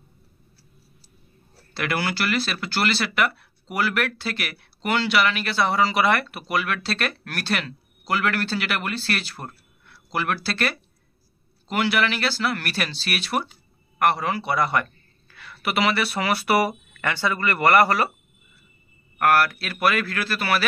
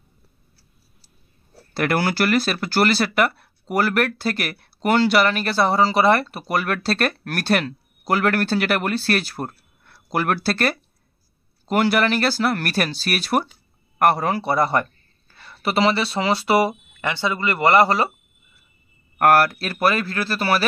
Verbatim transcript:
তো এটা উনচল্লিশ। এরপর চল্লিশেরটা, কোলবেট থেকে কোন জ্বালানি গ্যাস আহরণ করা হয়? তো কোলবেট থেকে মিথেন, কোলবেট মিথেন যেটা বলি সিএইচ ফোর, কোলবেট থেকে কোন জ্বালানি গ্যাস? না মিথেন, সিএইচ ফোর আহরণ করা হয়। তো তোমাদের সমস্ত অ্যান্সারগুলি বলা হলো, আর এর পরের ভিডিওতে তোমাদের